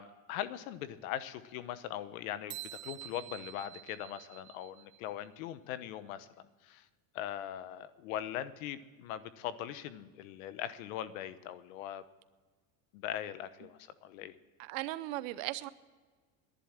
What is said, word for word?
هل مثلًا بتتعشّوا فيهم مثلًا أو يعني بتاكلوهم في الوجبة اللي بعد كده مثلًا أو إنِّك لو عينتيهم تاني يوم مثلًا آآ والّا أنتِ ما بتفضّليش ال ال الأكل اللي هو البايت أو اللي هو بقايا الأكل مثلًا والّا إيه؟ أنا ما بيبقاش